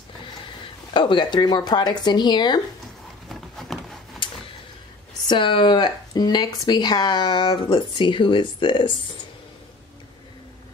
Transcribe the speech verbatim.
Oh, we got three more products in here. So next we have, let's see, who is this?